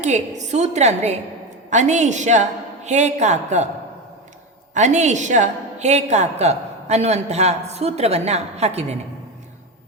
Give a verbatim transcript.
ಅದಕ್ಕೆ ಸೂತ್ರ ಅಂದರೆ ಅನೇಶ ಹೇಕಾಕ, ಅನೇಶ ಹೇಕಾಕ ಅನ್ನುವಂತಹ ಸೂತ್ರವನ್ನು ಹಾಕಿದ್ದೇನೆ.